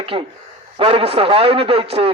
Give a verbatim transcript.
వారికి సహాయం దయచేయండి.